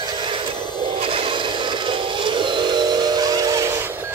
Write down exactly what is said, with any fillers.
(no speech)